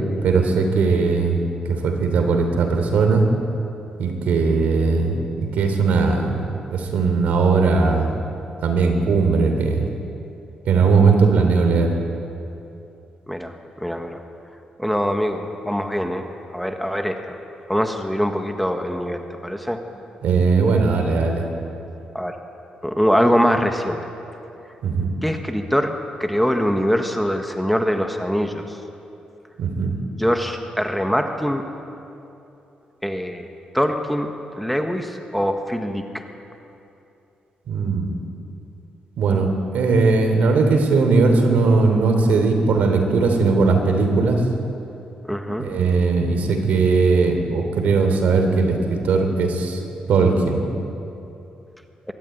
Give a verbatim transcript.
pero sé que, que fue escrita por esta persona y que, y que es, una, es una obra también cumbre que, que en algún momento planeo leer. Mira, mira, mira. Bueno, amigo, vamos bien, ¿eh? A ver, a ver esta. Vamos a subir un poquito el nivel, ¿te parece? Eh, bueno, dale, dale. A ver, un- algo más reciente. Ujú, ¿Qué escritor creó el universo del Señor de los Anillos? ujú. ¿George R. Martin, eh, Tolkien, Lewis o Phil Dick? Mm. Bueno, eh, la verdad es que ese universo no, no accedí por la lectura, sino por las películas. Ujú. Eh, y sé que, o creo saber que el escritor es Tolkien.